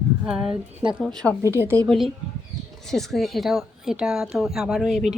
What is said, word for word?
আর দেখো সব ভিডিওতেই বলি শেষ করে এটাও এটা তো আবারও এই ভিডিও